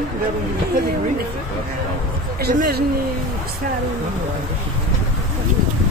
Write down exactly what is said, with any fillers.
J'imagine que ça